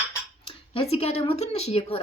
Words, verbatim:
እዚህ ጋር ደግሞ ትንሽ እየኮራ